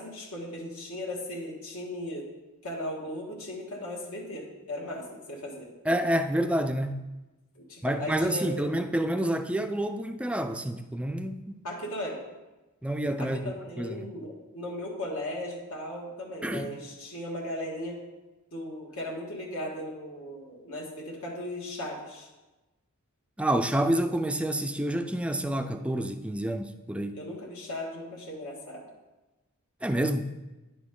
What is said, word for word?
A escolha que a gente tinha era ser time Canal Globo, time Canal S B T. Era o máximo que você ia fazer. É, é verdade, né? Tipo, mas, mas assim, tinha... pelo, menos, pelo menos aqui a Globo imperava, assim, tipo, não... Aqui também. Não ia atrás de coisa, né? No meu colégio e tal, também. Mas tinha uma galerinha do, que era muito ligada no, no S B T por causa dos Chaves. Ah, o Chaves eu comecei a assistir, eu já tinha, sei lá, catorze, quinze anos, por aí. Eu nunca vi Chaves, nunca achei engraçado. É mesmo?